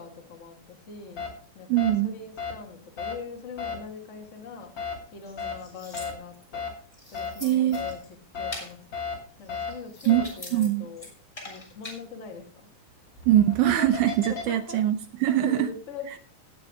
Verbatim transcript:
とかもあったし、なんかガソリンスタンドとかいうそれも同じ会社がいろんなバージョンがあって、それで実況してます。なんかそういうの中国になると止まんなくないですか？うん、止まんない。ずっとやっちゃいます。